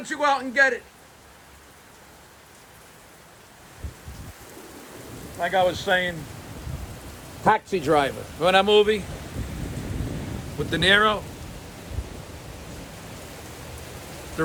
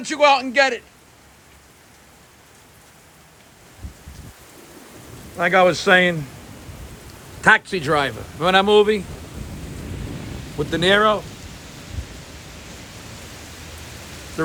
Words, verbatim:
don't you go out and get it? Like I was saying, Taxi Driver. Remember that movie? With De Niro?